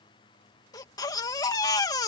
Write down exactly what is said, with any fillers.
(no speech)